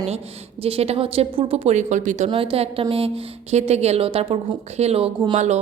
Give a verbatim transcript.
জানি যে সেটা হচ্ছে পূর্ব পরিকল্পিত, নয়তো একটা মেয়ে খেতে গেল, তারপর খেলো, ঘুমালো,